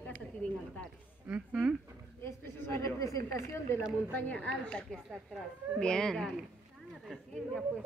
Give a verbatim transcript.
Casa tienen altares. Uh-huh. Esto es una representación de la montaña alta que está atrás. Bien. Ah, recién ya pues.